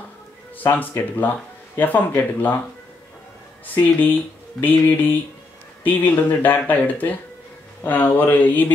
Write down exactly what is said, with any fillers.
songs கேட்டுக்கலாம், FM கேட்டுக்கலாம், CD, DVD, டிவியிலிருந்து டேரெக்டாக எடுத்து ஒரு இபி